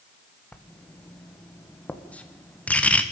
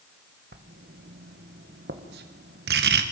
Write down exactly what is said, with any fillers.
(no speech)